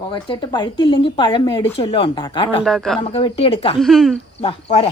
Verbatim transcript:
പുകച്ചിട്ട് പഴുത്തില്ലെങ്കിൽ പഴം മേടിച്ചല്ലോ ഉണ്ടാക്കാം. നമുക്ക് വെട്ടിയെടുക്കാം. പോരാ.